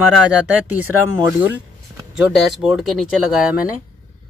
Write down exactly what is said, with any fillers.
हमारा आ जाता है तीसरा मॉड्यूल जो डैशबोर्ड के नीचे लगाया मैंने।